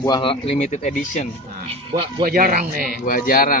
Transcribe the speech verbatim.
buah limited edition. Nah, buah buah jarang nih. Buah jarang.